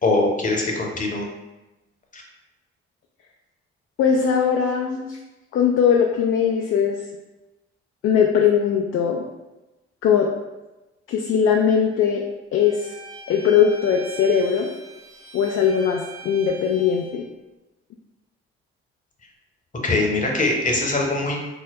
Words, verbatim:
¿O quieres que continúe? Pues ahora, con todo lo que me dices, me pregunto como que si la mente es el producto del cerebro o es algo más independiente. Ok, mira que ese es algo muy